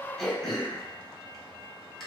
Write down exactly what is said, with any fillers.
(no speech)